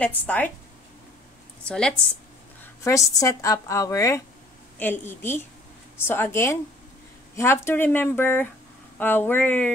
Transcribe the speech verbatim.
let's start. So, let's first set up our L E D. So, again, you have to remember uh, where